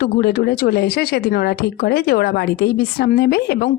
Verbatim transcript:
একটু ঘুরে টুরে চলে এসে সেদিন ওরা ঠিক করে যে ওরা বাড়িতেই বিশ্রাম নেবে এবং